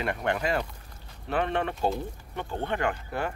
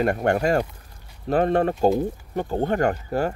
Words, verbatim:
nè các bạn thấy không, nó nó nó cũ nó cũ hết rồi đó.